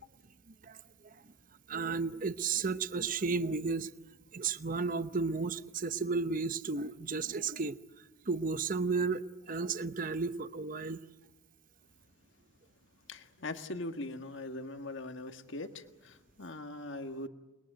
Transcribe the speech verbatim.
And it's such a shame because it's one of the most accessible ways to just escape, to go somewhere else entirely for a while. Absolutely, you know, I remember when I was kid, uh, I would